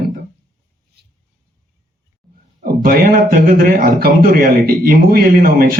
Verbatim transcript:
ಅಂತ. ಭಯನ ತೆಗೆದ್ರೆ ಅದು ಕಮ್ ಟು ರಿಯಾಲಿಟಿ. ಈ ಮೂವಿಯಲ್ಲಿ ನಾವು ಮೆನ್ಷನ್